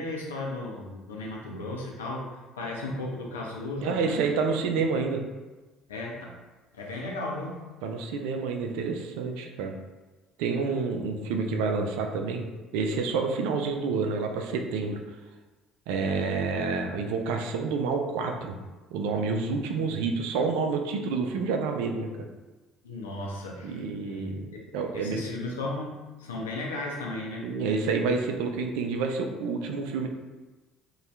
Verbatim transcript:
a história no do Ney Matogrosso e tal, parece um pouco do Cazuza. Ah, esse aí tá no cinema ainda. É, tá. É bem legal, viu? Tá no cinema ainda, interessante, cara. Tem um, um filme que vai lançar também. Esse é só no finalzinho do ano, é lá pra setembro. É. Invocação do Mal quatro. O nome Os Últimos Ritos. Só o nome, o título do filme já dá medo, cara. Nossa. E. É, é Esses desse... filmes são, são bem legais também, né? Esse aí vai ser, pelo que eu entendi, vai ser o último filme